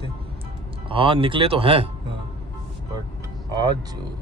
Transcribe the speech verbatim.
हाँ निकले तो हैं, बट आज